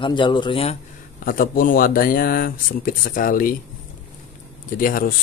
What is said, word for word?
Kan jalurnya ataupun wadahnya sempit sekali, jadi harus